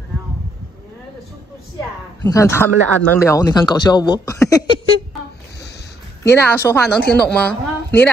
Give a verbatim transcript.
你看他们俩能聊，你看搞笑不？你俩说话能听懂吗？你俩。